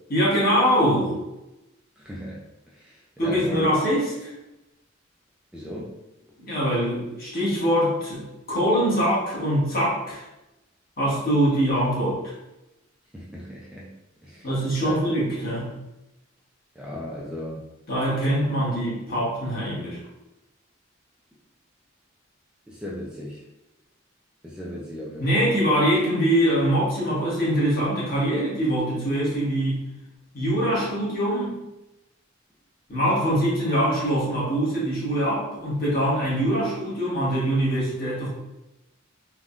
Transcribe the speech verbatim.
Ja, genau. Du bist ein Rassist. Wieso? Ja, weil Stichwort Kohlensack und Zack hast du die Antwort. Das ist schon verrückt, ne? Ja, also, Da erkennt man die Pappenheimer. ist ja witzig. Ist ja witzig auf jeden Fall. Nee, die war irgendwie, äh, Maxima, das ist eine interessante Karriere. Die wollte zuerst in die Jurastudium. Im Alter von siebzehn Jahren schloss Mabuse die Schule ab und begann ein Jurastudium an der Universität of